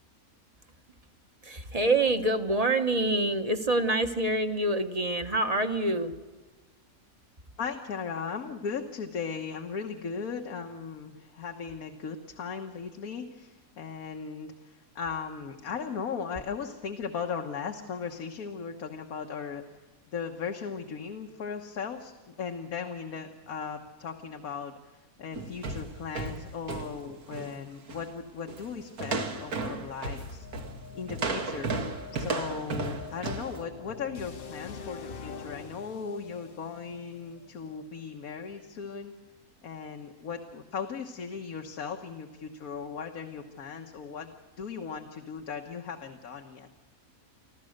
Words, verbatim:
Hey, good morning. It's so nice hearing you again. How are you? Hi, Tara. I'm good today. I'm really good. I'm having a good time lately. And um, I don't know. I, I was thinking about our last conversation. We were talking about our the version we dream for ourselves, and then we ended up talking about uh, future plans or when what would what do we expect of our lives in the future. So I don't know, what what are your plans for the future? I know you're going to be married soon, and what how do you see yourself in your future, or what are your plans, or what do you want to do that you haven't done yet?